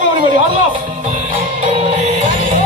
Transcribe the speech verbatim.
Everybody, hard left.